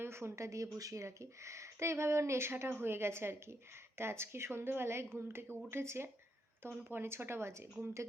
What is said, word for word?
আমি ফোনটা দিয়ে বসিয়ে রাখি। তো এইভাবে ওর নেশাটা হয়ে গেছে আর কি। তা আজকে সন্ধ্যেবেলায় ঘুম থেকে উঠেছে, তখন পৌনে ছটা বাজে, ঘুম থেকে